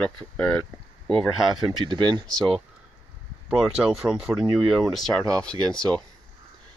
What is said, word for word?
up uh, over half emptied the bin, so brought it down from for the new year when it start off again. So